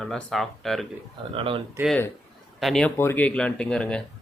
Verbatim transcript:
நல்லா சாஃப்டாக இருக்குது. அதனால் வந்துட்டு தனியாக பொறுக்கி வைக்கலான்ட்டுங்கிறங்க.